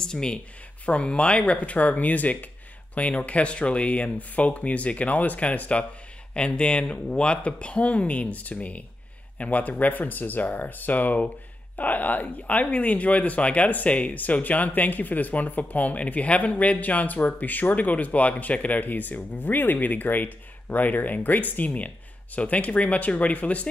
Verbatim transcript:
to me from my repertoire of music, playing orchestrally and folk music and all this kind of stuff, and then what the poem means to me and what the references are. So I, I, I really enjoyed this one, I gotta say. So John, thank you for this wonderful poem. And if you haven't read John's work, be sure to go to his blog and check it out. He's a really, really great writer and great Steemian. So thank you very much, everybody, for listening.